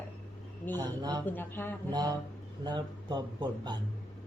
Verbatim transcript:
มีมีคุณภาพนะคะแล้วแล้วตัวบทบาท